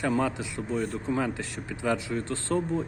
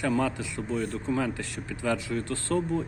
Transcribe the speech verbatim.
Мати з собою документи, що підтверджують особу,